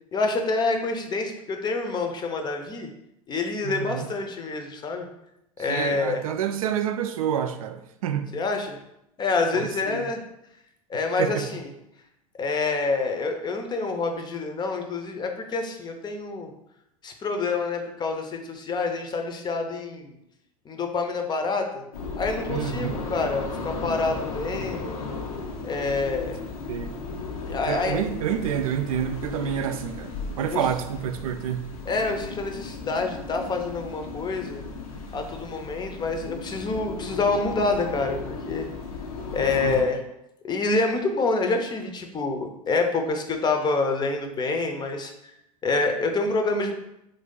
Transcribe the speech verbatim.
Eu acho até coincidência, porque eu tenho um irmão que chama Davi, e ele lê Uhum. bastante mesmo, sabe? Sério? Ah, então É, deve ser a mesma pessoa, eu acho, cara. você acha? É, às Pode vezes é, ser. né? É, mas assim, é, eu, eu não tenho um hobby de ler, não, inclusive, é porque assim, eu tenho esse problema, né, por causa das redes sociais, a gente tá viciado em, em dopamina barata, aí eu não consigo, Uhum. cara, ficar parado lendo, é, Sei. É, eu, en- aí, eu entendo, eu entendo, porque eu também era assim, cara. Pode eu, falar, desculpa, eu te cortei. é, eu sinto a necessidade de estar fazendo alguma coisa a todo momento, mas eu preciso, preciso dar uma mudada, cara, porque é, e ler é muito bom, né? Eu já tive, tipo, épocas que eu tava lendo bem, mas é, eu tenho um problema de